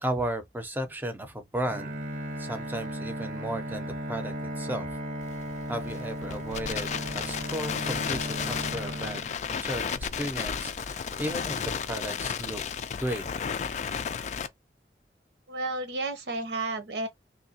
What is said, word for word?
our perception of a brand, sometimes even more than the product itself. Have you ever avoided a store completely after a bad return experience, even if the products look great? Well, yes, I have.